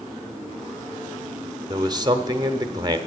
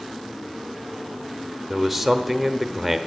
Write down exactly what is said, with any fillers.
There was something in the